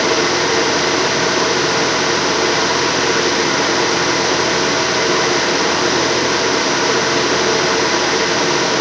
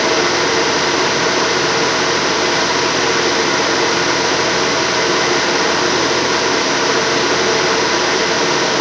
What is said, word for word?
(no speech)